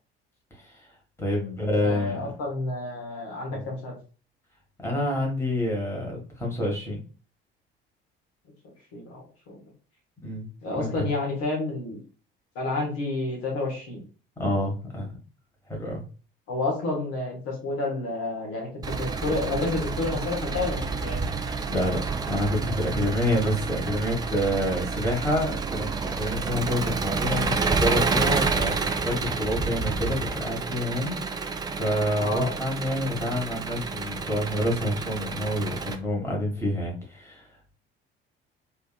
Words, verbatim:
طيب انت آه، اصلا آه، عندك كام سنة؟ انا عندي آه، خمسة وعشرين. خمسة وعشرين، اه ما شاء الله. مم. وانت؟ اصلا يعني فاهم ال... انا عندي تلاتة وعشرين. اه آه، حلو أوي. هو اصلا انت اسمه ايه ده ال- يعني كنت في الدكتور اجازة الدكتور نفسها خدتها ولا كنت في الجامعة؟ لا لا، انا كنت في الاكاديميه، بس اكاديميه آه، سباحه. كنت اكاديميه سنه كنت في المعلومه، كنت بدرس فيها، دخلت بطولات يعني وكده، كنت قاعد فيها يعني. اه. فغصب عني يعني بتعامل مع الناس بتوع المدرسه نفسهم، إن هو بيبقوا كلهم قاعدين فيها يعني.